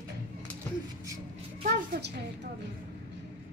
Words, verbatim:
Bardzo ciekawe to.